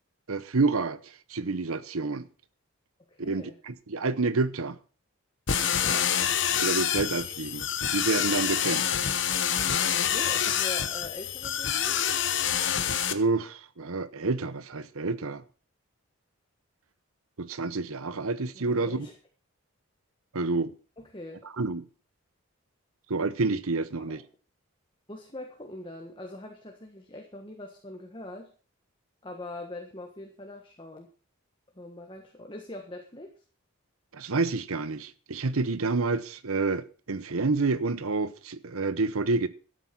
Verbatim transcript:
äh, Führerzivilisation. Eben die, die alten Ägypter, die da durchs Weltall fliegen. Die werden dann bekämpft. Äh, älter, was heißt älter? So zwanzig Jahre alt ist die oder so. Also, Okay. keine Ahnung. So alt finde ich die jetzt noch nicht. Muss ich mal gucken dann. Also habe ich tatsächlich echt noch nie was von gehört. Aber werde ich mal auf jeden Fall nachschauen. Äh, mal reinschauen. Ist die auf Netflix? Das weiß ich gar nicht. Ich hatte die damals äh, im Fernsehen und auf äh, D V D ge